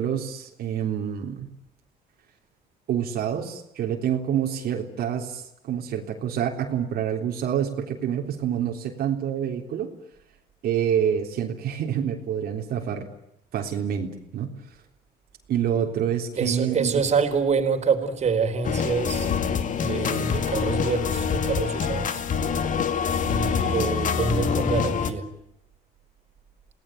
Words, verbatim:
los em, usados, yo le tengo como ciertas, como cierta cosa a comprar algo usado, es porque primero, pues como no sé tanto de vehículo, eh, siento que me podrían estafar fácilmente, ¿no? Y lo otro es Eso, que, eso es algo bueno acá porque hay agencias de, de carros viejos, de carros usados, que venden con garantía.